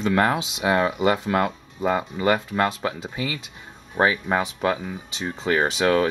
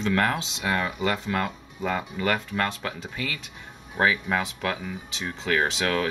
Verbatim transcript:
the mouse, uh, left mouse left mouse button to paint, right mouse button to clear. So